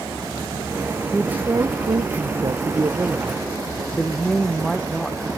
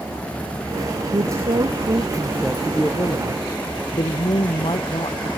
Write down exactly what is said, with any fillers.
It's so creepy that to be a village, but his name might not be